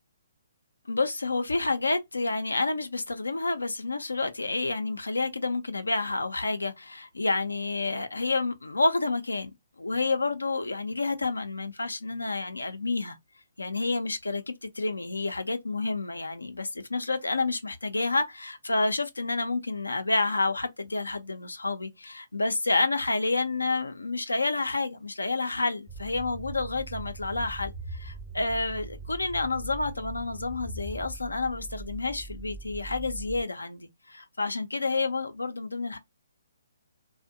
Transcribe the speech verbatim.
بُص، هو في حاجات يعني أنا مش باستخدمها، بس في نفس الوقت إيه، يعني مخلّياها كده ممكن أبيعها أو حاجة، يعني هي م واخدة مكان، وهي برضه يعني ليها تَمَن، ما ينفعش إن أنا يعني أرميها، يعني هي مش كراكيب تترمي، هي حاجات مهمة يعني، بس في نفس الوقت أنا مش محتاجاها، فشُفت إن أنا ممكن أبيعها أو حتى أدّيها لحد من أصحابي، بس أنا حاليًا مش لاقية لها حاجة، مش لاقية لها حل، فهي موجودة لغاية لمّا يطلع لها حل. آآ كون إني أنظّمها، طَب أنا أنظّمها إزاي؟ هي أصلًا أنا ما باستخدمهاش في البيت، هي حاجة زيادة عندي، فعشان كده هي ب برضه من ضمن الح